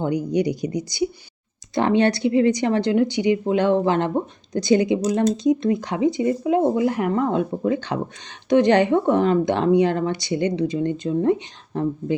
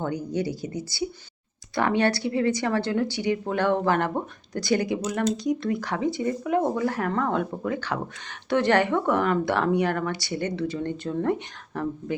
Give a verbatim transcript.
ঘরে গিয়ে রেখে দিচ্ছি। তো আমি আজকে ভেবেছি আমার জন্য চিড়ের পোলাও বানাবো। তো ছেলেকে বললাম কি তুই খাবি চিড়ের পোলাও? ও বললো হ্যাঁ মা অল্প করে খাবো। তো যাই হোক আমি আর আমার ছেলের দুজনের জন্যই